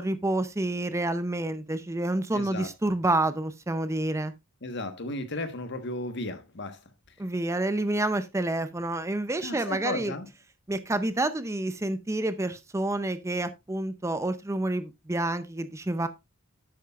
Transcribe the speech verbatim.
Riposi realmente, ci è un sonno Esatto. disturbato possiamo dire. Esatto, quindi il telefono proprio via, basta. Via, eliminiamo il telefono. E Ah, invece sai magari cosa? mi è capitato di sentire persone che appunto, oltre i rumori bianchi che diceva